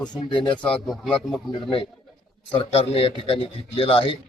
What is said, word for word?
बसून देण्याचा धोरणात्मक निर्णय सरकारने या ठिकाणी घेतलेला आहे।